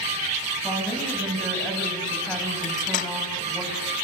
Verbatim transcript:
While many of them bear evidence of having been torn off once